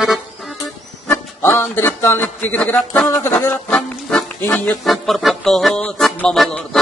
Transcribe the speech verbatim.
Andrita, littig, grattan, grattan, i ett par patot, mamma lord.